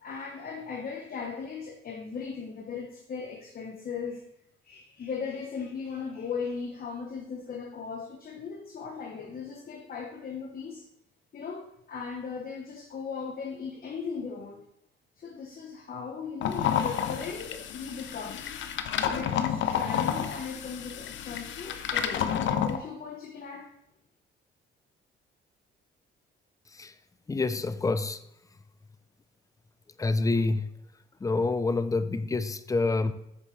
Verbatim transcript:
And an adult calculates everything, whether it's their expenses, whether they simply want to go and eat, how much is this going to cost. With children, it's not like that. They'll just get five to ten rupees, you know, and uh, they'll just go out and eat anything they want. So this is how, you know, different we become when it comes to childhood and it comes it comes to adulthood. Are there a few points you can add? Yes, of course. As we know, one of the biggest um